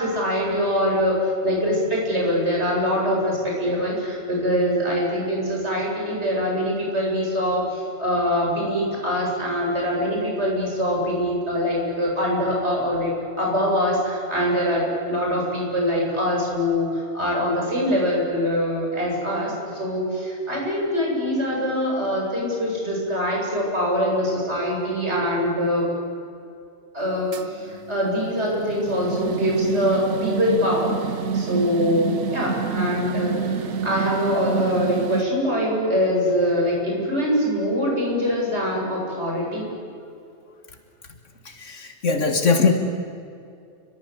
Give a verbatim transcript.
decide your uh, like respect level. There are a lot of respect level, because I think in society there are many people we saw uh, beneath us, and there are many people we saw beneath uh, like uh, under uh, or like above us, and there are a lot of people like us who are on the same level uh, as us. So I think like these are the uh, things which describes your power in the society, and uh, uh, uh, these are the things also gives the people power. So yeah, and uh, I have a uh, like question for you is uh, like influence more dangerous than authority? Yeah, that's definitely